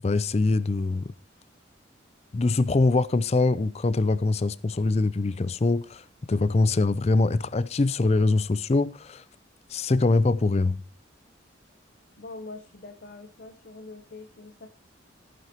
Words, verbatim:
va essayer de, de se promouvoir comme ça, ou quand elle va commencer à sponsoriser des publications, quand elle va commencer à vraiment être active sur les réseaux sociaux, c'est quand même pas pour rien. Bon, moi, je suis d'accord avec toi sur le fait que ça